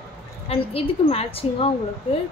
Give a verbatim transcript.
and இதுக்கு மேட்சிங்காக உங்களுக்கு